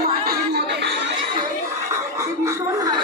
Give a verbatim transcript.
ভীষণ